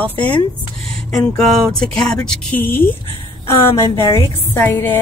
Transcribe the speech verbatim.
dolphins and go to Cabbage Key. Um, I'm very excited.